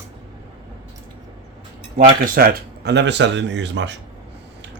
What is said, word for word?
Like I said, I never said I didn't use mash.